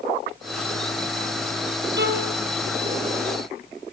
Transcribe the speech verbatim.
(no speech)